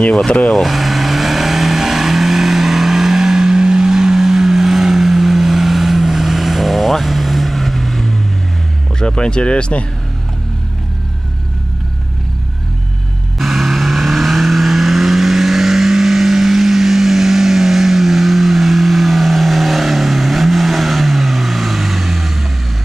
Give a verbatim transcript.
Нива Travel. О, уже поинтересней.